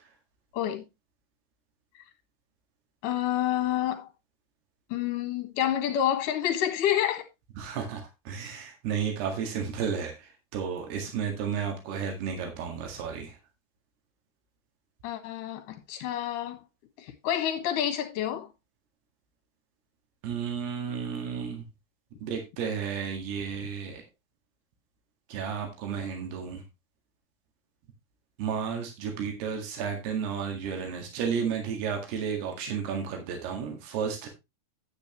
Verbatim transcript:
Oi, अह, हम्म, क्या मुझे दो ऑप्शन मिल सकते हैं? नहीं, ये काफी सिंपल है। तो इसमें तो मैं आपको हेल्प नहीं कर पाऊंगा, सॉरी। अह, अच्छा, कोई हिंट तो दे ही सकते हो। हम्म देखते हैं ये। क्या आपको मैं हिंट दूं? मार्स, जुपिटर, सैटर्न और यूरेनस। चलिए, मैं ठीक है आपके लिए एक ऑप्शन कम कर देता हूँ। फर्स्ट